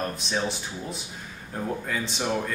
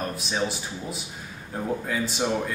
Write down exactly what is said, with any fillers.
of sales tools. And so